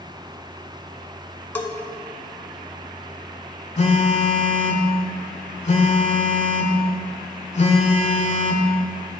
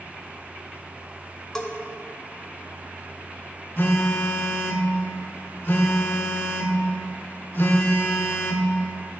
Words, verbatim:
(no speech)